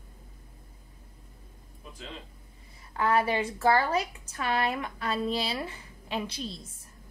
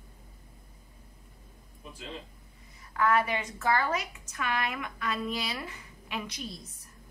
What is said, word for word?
What's in it? Uh, there's garlic, thyme, onion, and cheese.